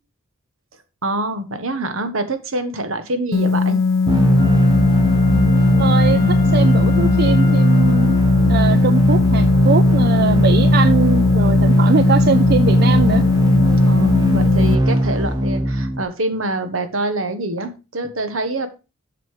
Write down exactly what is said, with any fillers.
Ồ, vậy á hả? Bà thích xem thể loại phim gì vậy vậy? Tôi thích xem đủ thứ phim, phim ờ, Trung Quốc, Hàn Quốc, ờ, Mỹ, Anh, rồi thỉnh thoảng thì có xem phim Việt Nam nữa. Ồ, vậy thì các thể loại ờ, phim mà bà coi là cái gì á? Chứ tôi thấy